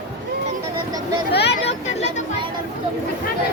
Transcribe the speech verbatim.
डॉक्टरला तर